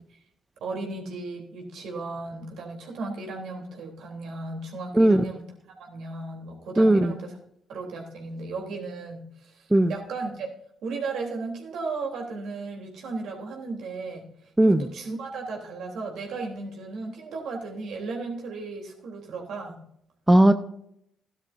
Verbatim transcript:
어린이집, 유치원, 그다음에 초등학교 일 학년부터 육 학년, 중학교 일 음, 학년부터 삼 학년, 뭐 고등학교 일 음, 학년부터 사 로 대학생인데 여기는 음, 약간 이제 우리나라에서는 킨더가든을 유치원이라고 하는데 이것도 음. 주마다 다 달라서 내가 있는 주는 킨더가든이 엘레멘터리 스쿨로 들어가. 아,